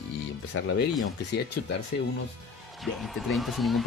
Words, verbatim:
y empezarla a ver, y aunque sea chutarse unos veinte, treinta sin ningún